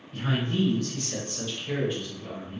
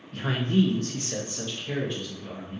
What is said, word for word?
Behind these he set such carriages of garland